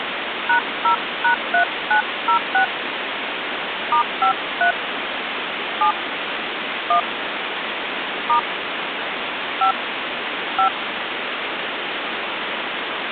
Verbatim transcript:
(no speech)